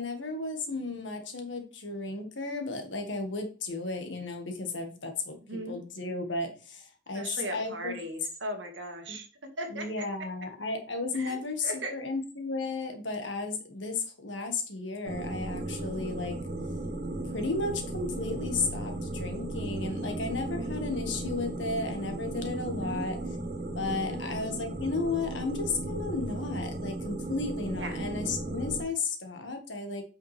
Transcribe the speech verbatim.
Never was much of a drinker, but like I would do it, you know, because that, that's what people Mhm. do. But I Especially at I was parties. Oh my gosh. yeah, I I was never super into it, but as this last year, I actually like pretty much completely stopped drinking and like I never had an issue with it. I never did it a lot, but I was like, you know what? I'm just gonna not like completely not. Yeah. And as soon as I stopped, I like